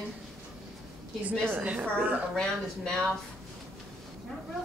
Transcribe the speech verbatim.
He's missing the fur around his mouth. Not real